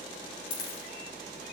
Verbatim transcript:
(no speech)